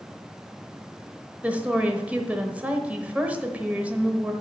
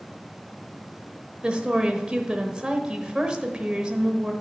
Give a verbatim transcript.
The story of Cupid and Psyche first appears in the work